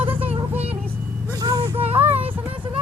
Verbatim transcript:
Kasi Rubenis. Awag kayo. Ay, sana sila.